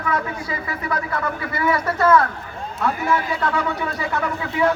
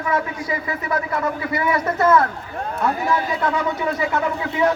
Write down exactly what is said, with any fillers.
আপনি কি সেই ফেসিবাদী কাঠামোকে ফিরে আসতে চান? হাসিনার যে কাঠামো ছিল সেই কাঠামোকে ফিরে